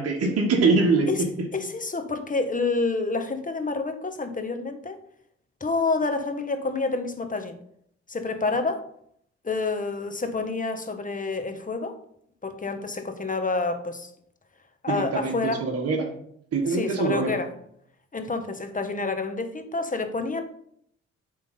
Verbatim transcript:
Increíble. Es, es eso, porque el- la gente de Marruecos anteriormente, toda la familia comía del mismo tajín. Se preparaba, eh, se ponía sobre el fuego, porque antes se cocinaba pues a- Directamente afuera. sobre hoguera. Sí, Directamente sobre sobre hoguera. hoguera. Entonces el tajín era grandecito, se le ponía